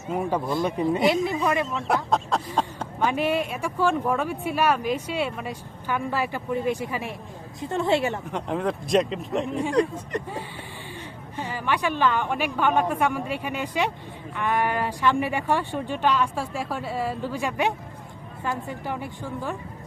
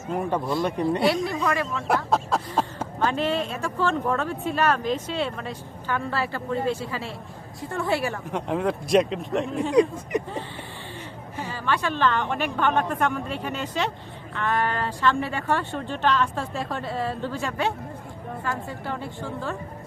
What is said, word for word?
মনটা ভরলো কেমনে? এমনি ভরে মনটা। মানে এতক্ষণ গরমে ছিলাম, এসে মানে ঠান্ডা একটা পরিবেশ, এখানে শীতল হয়ে গেলাম। আমি তো জ্যাকেট লাগিয়ে। মাশাআল্লাহ অনেক ভালো লাগতেছে আমাদের এখানে এসে। আর সামনে দেখো সূর্যটা আস্তে আস্তে এখন ডুবে যাবে, সানসেটটা অনেক সুন্দর।